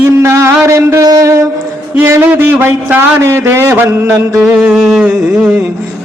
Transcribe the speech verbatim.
இன்னார் என்று எழுதி வைத்தானே தேவன் நன்று